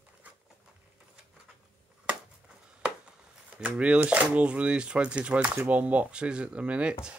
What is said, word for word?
He really struggles with these twenty twenty-one boxes at the minute.